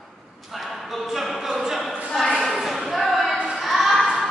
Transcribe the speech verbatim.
Go jump, go jump.